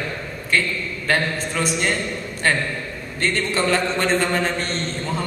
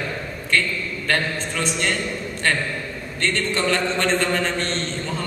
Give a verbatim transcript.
Okey, dan seterusnya kan, dia ni bukan berlaku pada zaman Nabi Muhammad.